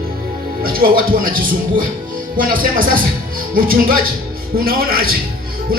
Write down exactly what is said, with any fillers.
Najua watu wanajisumbua, wanasema sasa, mchungaji, unaona aje?